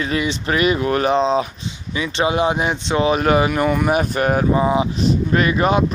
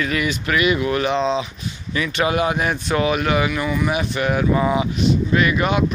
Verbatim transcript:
di sprigola, in tra la nenzol non me ferma, big up.